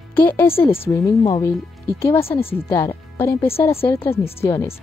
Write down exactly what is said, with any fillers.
¿Qué es el streaming móvil y qué vas a necesitar para empezar a hacer transmisiones